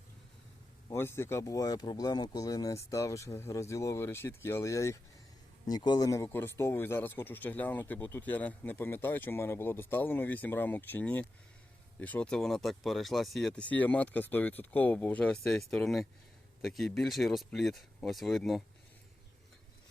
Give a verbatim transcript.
Ось яка буває проблема, коли не ставиш розділові решітки, але я їх ніколи не використовую. Зараз хочу ще глянути, бо тут я не пам'ятаю, чи в мене було доставлено вісім рамок чи ні. І що це вона так перейшла сіяти. Сіє матка сто відсотків, бо вже з цієї сторони такий більший розпліт, ось видно.